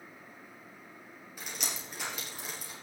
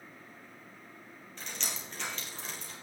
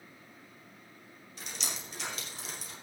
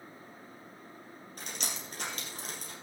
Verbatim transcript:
(no speech)